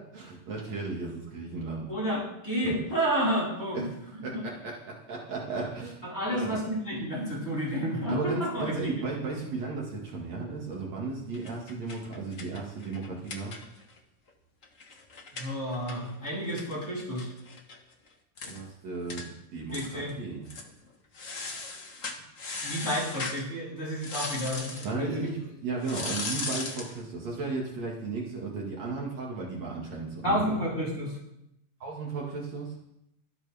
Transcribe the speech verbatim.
Natürlich ist es Griechenland. Oder G. Alles, was mit Griechenland zu tun hat. Aber ganz, ganz ehrlich, weißt, weißt du, wie lange das jetzt schon her ist? Also wann ist die erste Demokratie, also die erste Demokratie da? Oh, einiges vor Christus. Erste Demokratie. Wie weit vor Christus? Das ist auch wieder. Ja, genau. Also wie weit vor Christus? Das wäre jetzt vielleicht die nächste oder die Anhangfrage, weil die war anscheinend so. tausend vor Christus. tausend vor Christus?